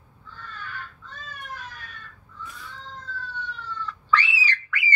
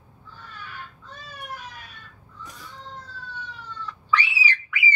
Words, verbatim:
(no speech)